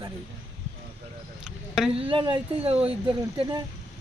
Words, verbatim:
పిల్లలు అయితే ఇద్దరు ఉంటేనే